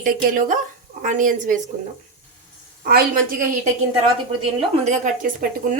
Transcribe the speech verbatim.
Heat ఎక్కేలోగా onions వేసుకుందాం. Oil మంచిగా heat ఎక్కిన తర్వాత ఇప్పుడు దీనిలో ముందుగా కట్ చేసి పెట్టుకున్న